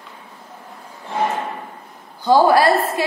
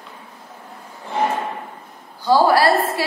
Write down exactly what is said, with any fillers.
How else can